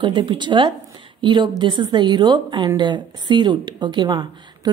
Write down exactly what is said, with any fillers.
Look at the picture. Europe, this is the Europe and uh, sea route. Okay, va.